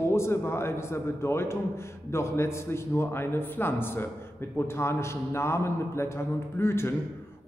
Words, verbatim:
Rose war all dieser Bedeutung doch letztlich nur eine Pflanze mit botanischem Namen, mit Blättern und Blüten